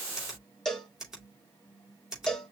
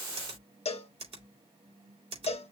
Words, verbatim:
(no speech)